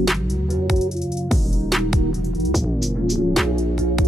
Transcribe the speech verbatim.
(no speech)